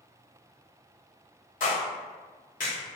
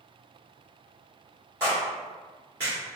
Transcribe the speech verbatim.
(no speech)